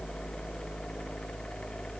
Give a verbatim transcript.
(no speech)